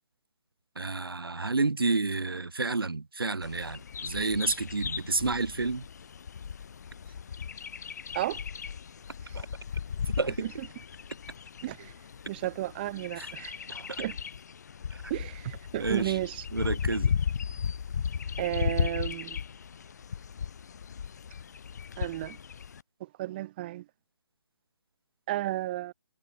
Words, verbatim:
آه، هل انت فعلا فعلا يعني زي ناس كتير بتسمعي الفيلم؟ اه. مش هتوقعني، لا. ماشي، ماشي. مركزة. أم... استنى، افكر لك في حاجة. أه...